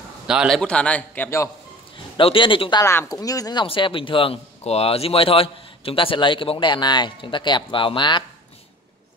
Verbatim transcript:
Rồi lấy bút thần đây kẹp vô. Đầu tiên thì chúng ta làm cũng như những dòng xe bình thường của Zimway thôi. Chúng ta sẽ lấy cái bóng đèn này, chúng ta kẹp vào mát.